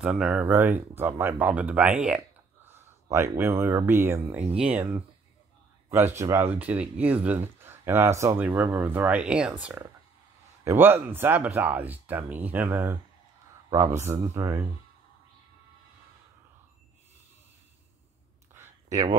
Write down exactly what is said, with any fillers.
in there, right? Something might pop into my head. Like when we were being, again, questioned by Lieutenant Gisborne, and I suddenly remembered the right answer. It wasn't sabotage, dummy, you know, Robinson, right? It was.